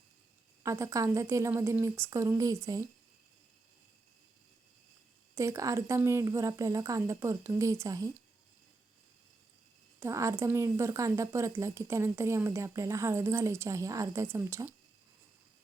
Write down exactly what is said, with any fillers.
आता कांदा तेलामध्ये मिक्स करून घ्यायचा आहे. ते एक अर्धा मिनिटभर आपल्याला कांदा परतून घ्यायचा आहे. तर अर्धा मिनिटभर कांदा परतला की त्यानंतर यामध्ये आपल्याला हळद घालायची आहे अर्धा चमचा.